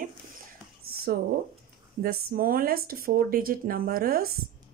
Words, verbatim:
So the smallest four digit number is